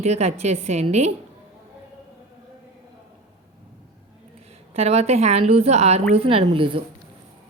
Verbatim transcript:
ఇదిగా కట్ చేసేయండి. తర్వాత హ్యాండ్ లూజు, ఆర్మ్ లూజు, నడుము లూజు